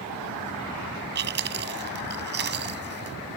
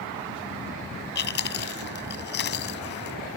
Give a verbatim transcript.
(no speech)